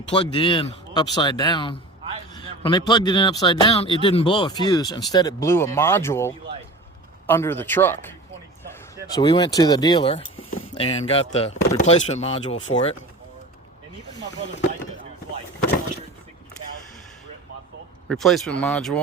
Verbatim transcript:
plugged it in upside down. When they plugged it in upside down, it didn't blow a fuse. Instead, it blew a module under the truck. So we went to the dealer and got the replacement module for it. Replacement module.